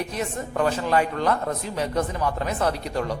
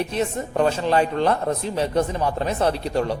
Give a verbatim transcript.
I T S professional ആയിട്ടുള്ള resume മേക്കേഴ്സിന് മാത്രമേ സാധിക്കത്തുള്ളൂ.